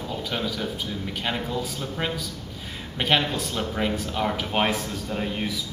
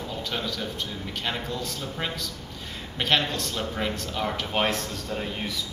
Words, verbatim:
alternative to mechanical slip rings. Mechanical slip rings are devices that are used